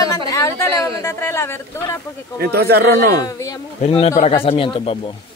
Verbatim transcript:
Ahorita le voy a mandar a traer la verdura porque como... Entonces arroz no. Pero no es para casamiento, papo.